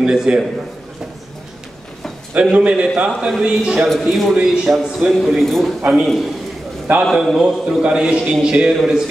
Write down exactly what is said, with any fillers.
Dumnezeu. În numele Tatălui și al Fiului și al Sfântului Duh. Amin. Tatăl nostru care ești în ceruri,